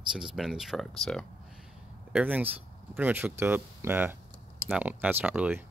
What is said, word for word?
since it's been in this truck. So everything's pretty much hooked up. Uh, that one, that's not really